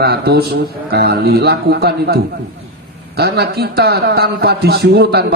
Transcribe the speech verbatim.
seratus kali lakukan itu, karena kita tanpa disuruh, tanpa